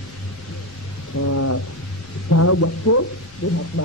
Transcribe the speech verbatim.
à, sợ quật phước để học bài